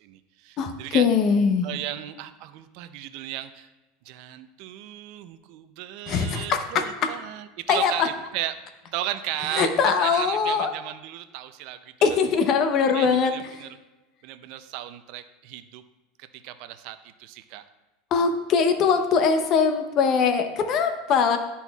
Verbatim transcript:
Ini. Jadi Oke. kayak, eee, yang ap aku lupa lagi judulnya yang, jantungku berdetak itu loh, Kayak Kak, apa? itu kayak tahu kan, Kak, buat anak-anak Tahu. zaman-zaman dulu tuh tahu sih lagu itu kan. Iya, bener Iya itu banget. bener-bener bener-bener soundtrack hidup ketika pada saat itu sih, Kak. Oke, itu waktu SMP. Kenapa?